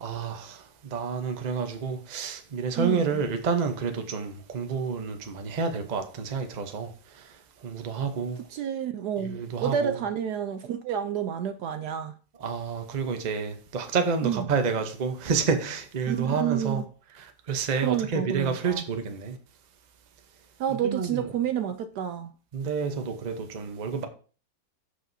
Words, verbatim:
아, 나는 그래가지고 미래 음, 설계를 일단은 그래도 좀 공부는 좀 많이 해야 될 것 같은 생각이 들어서 공부도 하고 그치. 뭐, 일도 의대를 하고 다니면 공부 양도 많을 거 아니야. 아, 그리고 이제 또 학자금도 음, 갚아야 돼가지고 이제 일도 음, 하면서 글쎄 어떻게 그러니까, 미래가 풀릴지 그러니까. 모르겠네. 야, 너도 진짜 요즘은 고민이 많겠다. 군대에서도 그래도 좀 월급